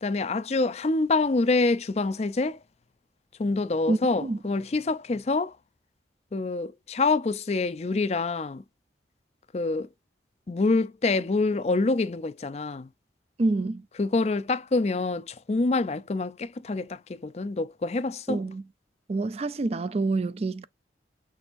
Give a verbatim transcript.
그다음에 아주 한 방울의 주방 세제 정도 넣어서 음. 그걸 희석해서 그 샤워 부스에 유리랑 그 물때 물 얼룩 있는 거 있잖아. 음. 그거를 닦으면 정말 말끔하게 깨끗하게 닦이거든. 너 그거 해봤어? 오, 어, 사실 나도 여기